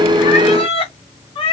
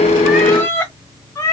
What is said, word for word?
(no speech)